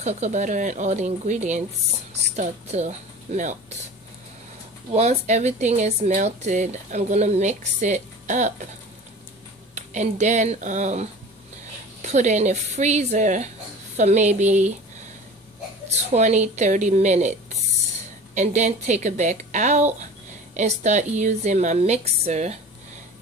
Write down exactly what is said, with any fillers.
cocoa butter and all the ingredients start to melt. Once everything is melted, I'm gonna mix it up and then um, put it in the freezer for maybe twenty to thirty minutes, and then take it back out and start using my mixer